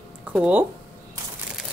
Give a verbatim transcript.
Cool.